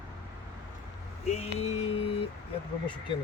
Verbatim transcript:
І я тебе можу кинути.